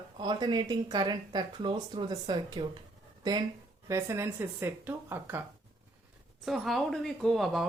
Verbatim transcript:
alternating current that flows through the circuit. Then resonance is said to occur. So how do we go about